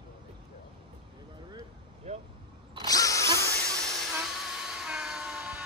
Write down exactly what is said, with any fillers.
Everybody ready? Yep.